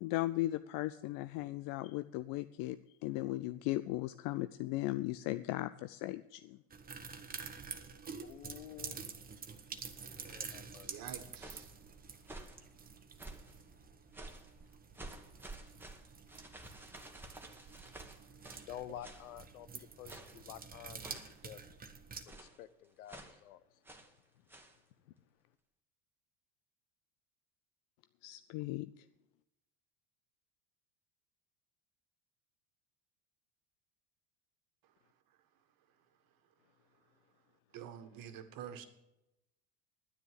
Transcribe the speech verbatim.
Don't be the person that hangs out with the wicked, and then when you get what was coming to them, you say God forsaked you. Yikes. Don't lock on. Don't be the person who lock on to them for expecting God results. Speak. Don't be the person